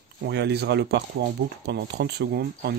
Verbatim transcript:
On réalisera le parcours en boucle pendant trente secondes en